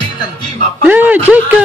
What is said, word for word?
Yeah, Jacob!